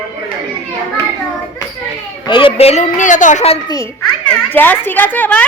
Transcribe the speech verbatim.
এই যে বেলুন নিয়ে যত অশান্তি জাস্ট ঠিক আছে। এবার